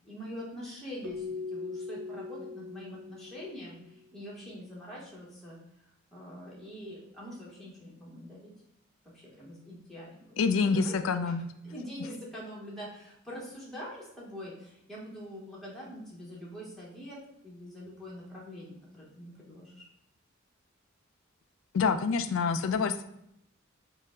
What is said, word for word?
И моё отношение всё-таки, вот стоит поработать над моим отношением и вообще не заморачиваться, а, и, а может, вообще ничего никому не дарить. Вообще прям из идеально было И бы. деньги сэкономить. И деньги сэкономлю, да. Порассуждаем с тобой. Я буду благодарна тебе за любой совет или за любое направление, которое ты мне предложишь. Да, конечно, с удовольств